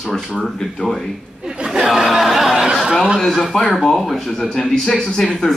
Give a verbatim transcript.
Sorcerer Godoy. Uh, spell is a fireball, which is a ten d six, and saving throw.